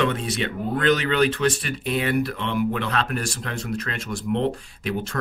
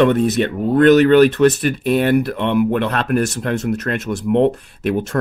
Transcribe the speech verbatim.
some of these get really, really twisted, and um, what will happen is sometimes when the tarantulas molt, they will turn